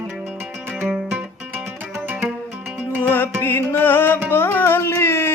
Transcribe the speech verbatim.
Dua pina bali